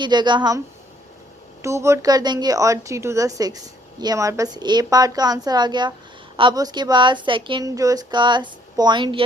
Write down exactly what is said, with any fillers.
की जगह हम टू पुट कर देंगे और थ्री टू ज़ा सिक्स। ये हमारे पास ए पार्ट का आंसर आ गया। अब उसके बाद सेकंड जो इसका पॉइंट या